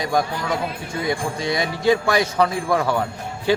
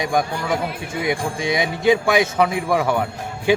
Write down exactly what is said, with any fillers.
বা কোনো রকম কিছু এ করতে নিজের পায়ে স্বনির্ভর হওয়ার।